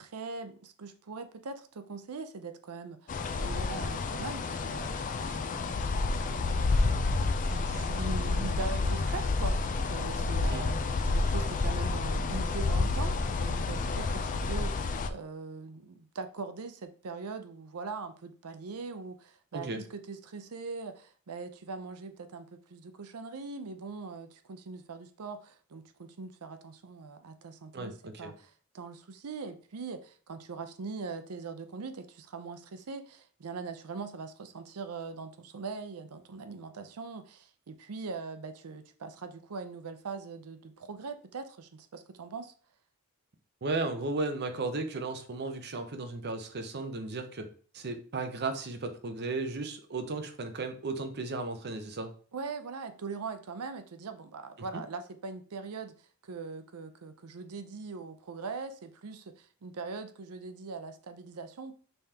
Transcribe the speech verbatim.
Après, ce que je pourrais peut-être te conseiller, c'est d'être quand même tolérant au maximum. C'est une une période de stress, quoi. Heu, c'est quelque chose qui est quand même, heu, limité dans le temps. Donc, peut-être que tu peux, heu, t'accorder cette période où voilà, un peu de palier, où, bah, OK. puisque tu es stressé, heu, bah, tu vas manger peut-être un peu plus de cochonneries, mais bon, heu, tu continues de faire du sport, donc tu continues de faire attention, heu, à ta santé, Ouais, c'est pas OK. tant le souci. Et puis, quand tu auras fini, heu, tes heures de conduite et que tu seras moins stressé, bien là, naturellement, ça va se ressentir, heu, dans ton sommeil, dans ton alimentation. Et puis, heu, bah, tu tu passeras du coup à une nouvelle phase, de de progrès peut-être? Je ne sais pas ce que tu en penses? Ouais, en gros, ouais, de m'accorder que là, en ce moment, vu que je suis un peu dans une période stressante, de me dire que c'est pas grave si j'ai pas de progrès, juste autant que je prenne quand même autant de plaisir à m'entraîner, c'est ça? Ouais, voilà, être tolérant avec toi-même et te dire: «Bon, bah, Mmh voilà, mh. là, c'est pas une période que que que que je dédie au progrès, c'est plus une période que je dédie à la stabilisation».